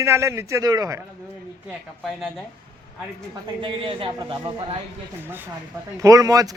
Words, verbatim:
નાલે નીચે દોડો હે નીચે કપાઈ ના જાય આ રીતની પતંગ ચડી રહી છે આપણા ધાબા પર આવી ગયા છે મસ્ત સારી પતંગ ફૂલ મોજ